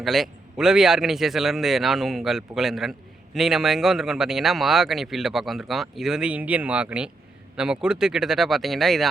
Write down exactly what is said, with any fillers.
மக்களே, உளவி ஆர்கனைசேஷன்லேருந்து நான் உங்கள் புகழேந்திரன். இன்றைக்கி நம்ம எங்கே வந்திருக்கோம்னு பார்த்தீங்கன்னா மகாகனி ஃபீல்டை பார்க்க வந்திருக்கோம். இது வந்து இந்தியன் மகாகனி. நம்ம கொடுத்து கிட்டத்தட்ட பார்த்தீங்கன்னா இது